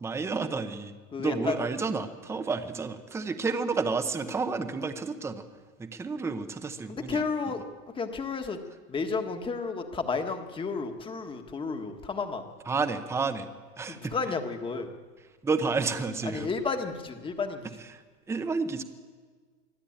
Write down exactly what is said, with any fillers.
마이너하다니. 그 너 뭘 약간 알잖아. 타워바 알잖아. 사실 캐롤로가 나왔으면 타워바는 금방 찾았잖아. 근데 캐롤을 못 찾았을 근데 뿐이야. 캐롤 그냥 캐롤에서 메이저하고 캐롤이고 다 마이너하면 기요루, 쿠루루, 도루루, 타마마 다 하네, 다 하네. 누가 하냐고 이걸. 너 다 알잖아 지금. 아니 일반인 기준 일반인 기준 일반인 기준